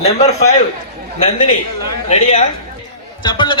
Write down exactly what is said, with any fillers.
Number five Nandini రెడీయా? చెప్పండి.